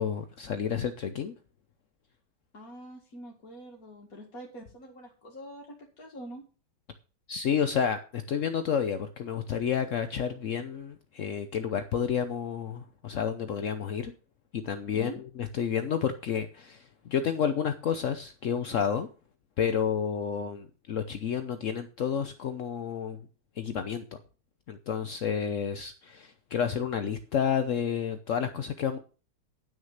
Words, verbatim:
o salir a hacer trekking. Ah, sí me acuerdo. Pero estabais pensando algunas cosas respecto a eso, ¿no? Sí, o sea, estoy viendo todavía porque me gustaría cachar bien eh, qué lugar podríamos, o sea, dónde podríamos ir. Y ¿Ya? también estoy viendo porque yo tengo algunas cosas que he usado, pero los chiquillos no tienen todos como equipamiento. Entonces, quiero hacer una lista de todas las cosas que vamos.